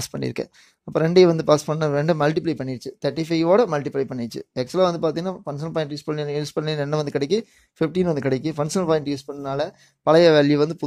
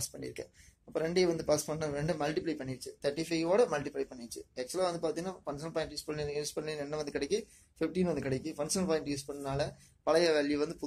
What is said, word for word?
Pass பண்ணியிருக்கேன். அப்போ ரெண்டையும் வந்து பாஸ் பண்ண ரெண்டு மல்டிப்ளை பண்ணிடுச்சு, தேர்ட்டி ஃபைவோட மல்டிப்ளை பண்ணிடுச்சு. ஆக்சுவலாக வந்து பார்த்தீங்கன்னா ஃபங்க்ஷனல் பாயிண்ட் யூஸ் பண்ணி யூஸ் பண்ணி என்ன வந்து கிடைக்கி ஃபிஃப்டீன் வந்து கிடைக்கி. ஃபங்க்ஷனல் பாயிண்ட் யூஸ் பண்ணனால பழைய வேல்யூ வந்து